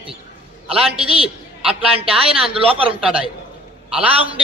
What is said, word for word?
అలాంటిది అట్లాంటి ఆయన అందులోపల ఉంటాడు. ఆయన అలా ఉండే